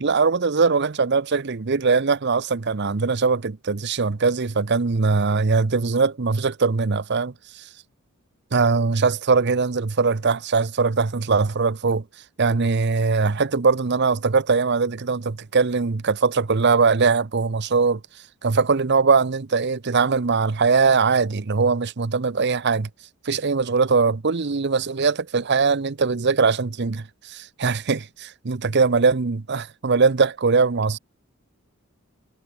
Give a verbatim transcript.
لا، هرمات الزهر ما كانش عندنا بشكل كبير، لان احنا اصلا كان عندنا شبكه دش مركزي، فكان آه، يعني التلفزيونات ما فيش اكتر منها، فاهم. آه مش عايز تتفرج هنا انزل اتفرج تحت، مش عايز تتفرج تحت نطلع اتفرج فوق يعني. حتى برضو ان انا افتكرت ايام اعدادي كده وانت بتتكلم، كانت فتره كلها بقى لعب ونشاط. كان فيها كل نوع بقى ان انت ايه بتتعامل مع الحياه عادي، اللي هو مش مهتم باي حاجه. مفيش اي مشغولات وراك، كل مسؤولياتك في الحياه ان انت بتذاكر عشان تنجح يعني. ان انت كده مليان مليان ضحك ولعب مع